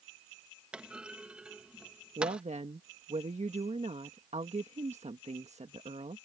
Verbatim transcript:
"Well then, whether you do or not, I'll give him something," said the Earl.